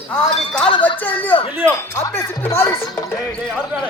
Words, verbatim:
ஆ நீ கால் வச்சே இல்லையோ இல்லையோ அப்படியே சிட்டு மாறிச்சு. டேய் டேய் யாரு மேல